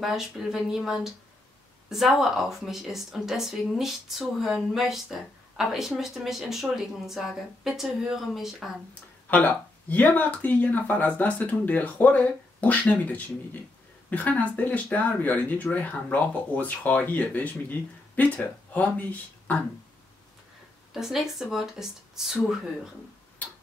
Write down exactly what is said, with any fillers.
Zum Beispiel, wenn jemand sauer auf mich ist und deswegen nicht zuhören möchte, aber ich möchte mich entschuldigen und sage, bitte höre mich an. حالا یه وقتی یه نفر از دستتون دلخوره گوش نمیده چی میگی. میخواین از دلش در بیارین، یه جورای همراه با عذرخواهیه، بهش میگی bitte hör mich an. Das nächste Wort ist zuhören.